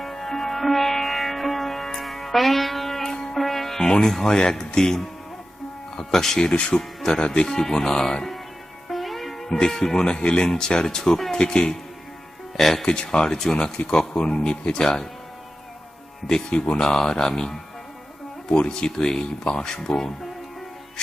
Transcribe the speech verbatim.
মনে হয় একদিন আকাশের সুপ্তারা দেখিব না আর, দেখিব না হেলেঞ্চার ঝোপ থেকে এক ঝাড় জোনাকি কখন নিভে যায়, দেখিব না আর আমি পরিচিত এই বাঁশবন।